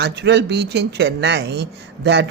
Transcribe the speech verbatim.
natural beach in Chennai that